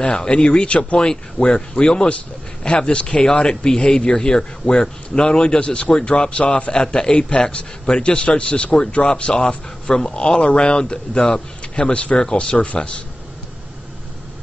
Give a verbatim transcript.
now. And you reach a point where we almost have this chaotic behavior here where not only does it squirt drops off at the apex, but it just starts to squirt drops off from all around the hemispherical surface.